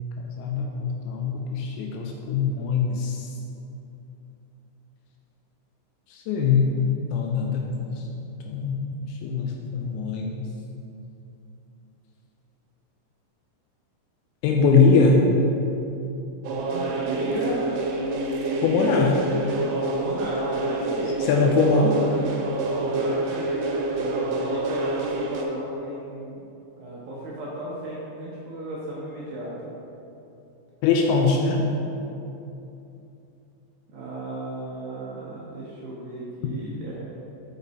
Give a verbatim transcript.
Causada mortal, algo que chega aos pulmões. Sei, não nada costume, chega aos pulmões. Embolia? Pulmonar. Se é no pulmão. Pode ser fatal sem anticoagulação imediata. Três pontos, né?